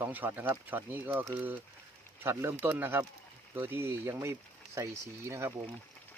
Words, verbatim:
สองช็อตนะครับช็อตนี้ก็คือช็อตเริ่มต้นนะครับโดยที่ยังไม่ใส่สีนะครับผม